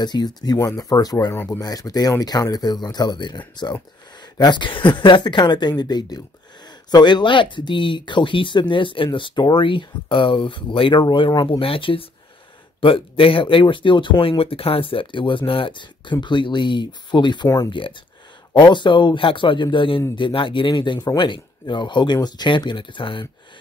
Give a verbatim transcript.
He he won the first Royal Rumble match, but they only counted if it was on television. So that's that's the kind of thing that they do. So it lacked the cohesiveness and the story of later Royal Rumble matches, but they have they were still toying with the concept. It was not completely fully formed yet. Also, Hacksaw Jim Duggan did not get anything for winning. You know, Hogan was the champion at the time,